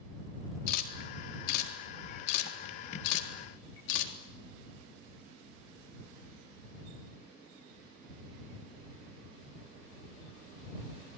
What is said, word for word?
(no speech)